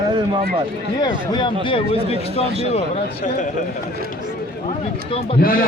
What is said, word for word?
Hadi Muhammed. Diye, bu yam diye, Özbekistan diyor. Özbekistan bak.